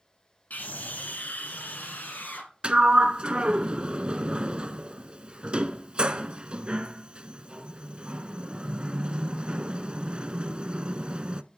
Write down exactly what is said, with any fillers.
(no speech)